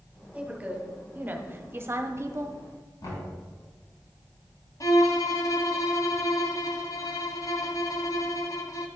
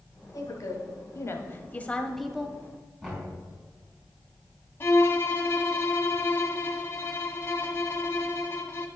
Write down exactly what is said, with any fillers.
They were good. You know, the asylum people.